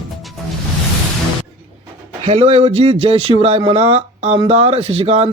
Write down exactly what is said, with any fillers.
Hello ऐवजी जय शिवराय म्हणा. आमदार शशिकांत